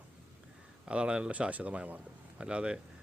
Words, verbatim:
അതാണ് അതിനുള്ള ശാശ്വതമായ മാർഗം. അല്ലാതെ